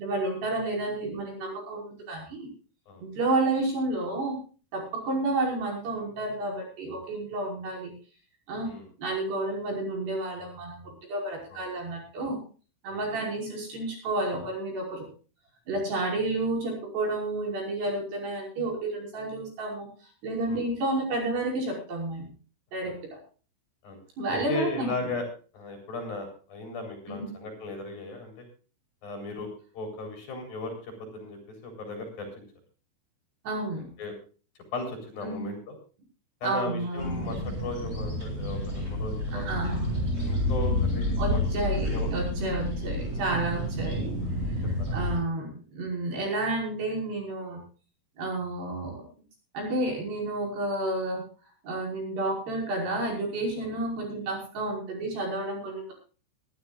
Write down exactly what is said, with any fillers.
వాళ్ళుంటారా లేదా అని మనకి నమ్మకం ఉండదు కానీ, అవును. ఇంట్లో వాళ్ళ విషయంలో తప్పకుండా వాళ్ళు మనతో ఉంటారు కాబట్టి, ఒకే ఇంట్లో ఉండాలి. ఆ! హ్మ్. నాలుగు గోడల మధ్యన ఉండేవాళ్ళం మనం గుట్టుగా అవును. బ్రతకాలన్నట్టు నమ్మకాన్ని సృష్టించుకోవాలి ఒకరి మీద ఒకరు. ఇలా చాడీలు చెప్పుకోవడము ఇవన్నీ జరుగుతున్నాయంటే ఒకటి, రెండు సార్లు చూస్తాము. లేదంటే హ్మ్. ఇంట్లో ఉన్న పెద్దవారికే చెప్తాం మేము అవును. డైరెక్ట్‌గా. అవును. వాళ్ళే అయితే మనకు ఇలాగ నమ్ముతారు. ఆహ్, ఎప్పుడన్నా అయిందా మీకు ఇలాంటి హ్మ్. సంఘటనలు ఎదురయ్యాయా? అంటే ఆహ్, మీరు ఒక విషయం ఎవరికీ చెప్పొద్దని జెప్పేసి ఒకరి దగ్గర చర్చించారు. అవును. అంటే చెప్పాల్సొచ్చింది ఆ హ్మ్. మొమెంట్‌లో. కానీ ఆ అవును. విషయం అవును. మరుసటి రోజు మరుసటి ఒక రెండు, మూడు రోజుల తర్వాత ఆ! ఇంకొకరి నోటి నుంచి వచ్చాయి. ఎవ వచ్చాయి. వచ్చాయి. చాలా వచ్చాయి. చెప్తారా? ఆహ్, హ్మ్. ఎలా అంటే నేను ఆహ్, అంటే నేను ఒక ఆహ్, నేను డాక్టర్ కదా! హ్మ్. ఎడ్యుకేషను కొంచెం టఫ్‌గా ఉంటది. చదవడం కొంచెం